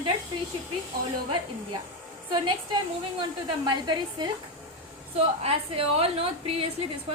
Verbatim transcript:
free shipping all over India. So next I'm moving on to the mulberry silk. So as you all know, previously this was